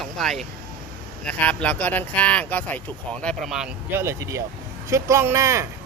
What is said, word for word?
สองใบนะครับแล้วก็ด้านข้างก็ใส่จุกของได้ประมาณเยอะเลยทีเดียวชุดกล้องหน้า